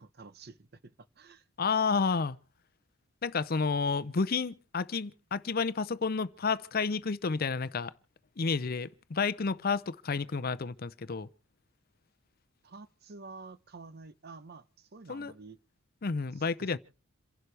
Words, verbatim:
楽しいみたいな。ああ、なんかその、部品、空き、空き場にパソコンのパーツ買いに行く人みたいななんか、イメージで、バイクのパーツとか買いに行くのかなと思ったんですけど、パーツは買わない。あ、まあ、そういうのそんな、はあんまり、うんうん、バイクでは、そうですね。